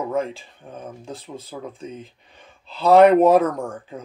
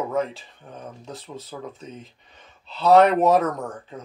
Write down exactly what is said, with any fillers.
All right, um, this was sort of the high water mark